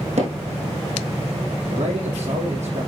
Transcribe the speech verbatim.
Writing a solid instruction.